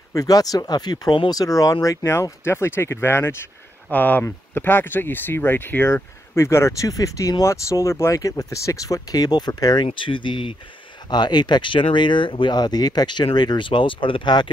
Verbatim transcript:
We've got some, a few promos that are on right now. Definitely take advantage. Um, the package that you see right here, we've got our two fifteen watt solar blanket with the six foot cable for pairing to the uh, Apex generator. We, uh, the Apex generator as well as part of the package.